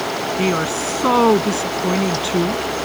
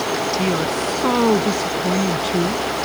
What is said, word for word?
He was so disappointed too.